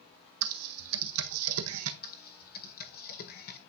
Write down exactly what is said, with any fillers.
(no speech)